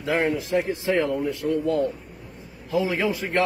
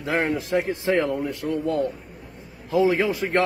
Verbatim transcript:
There in the second cell on this little wall. Holy Ghost of God.